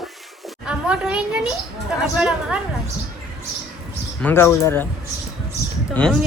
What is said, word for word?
આ મોટો લઈ ગયો ની તો બળામાં હારું લાગે મંગાવું જરા હે